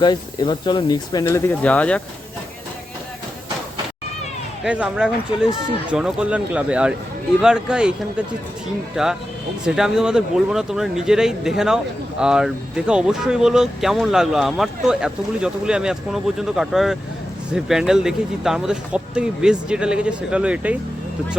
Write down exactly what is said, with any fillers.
Guys এবার চলো next প্যান্ডেলের দিকে যাওয়া যাক। গাইস আমরা এখন চলে এসেছি জনকল্যাণ ক্লাবে, আর এবারকার এখানকার যে থিমটা সেটা আমি তোমাদের বলবো না, তোমরা নিজেরাই দেখে নাও আর দেখে অবশ্যই বলো কেমন লাগলো। আমার তো এতগুলি যতগুলি আমি এখনো পর্যন্ত কাটোয়ার যে প্যান্ডেল দেখেছি তার মধ্যে সব থেকে বেস্ট যেটা লেগেছে সেটা হলো এটাই। তো